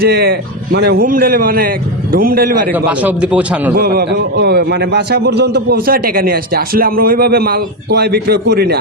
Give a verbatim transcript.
যে মানে home delivery মানে হোম ডেলিভারি বাসা অবধি পৌঁছানো মানে বাসা পর্যন্ত পৌঁছায় টাকা নিয়ে আসছে। আসলে আমরা ওইভাবে মাল ক্রয় বিক্রয় করি না।